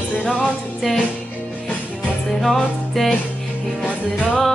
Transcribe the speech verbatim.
He wants it all today. He wants it all today. He wants it all.